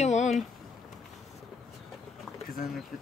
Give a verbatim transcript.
alone. Because then if it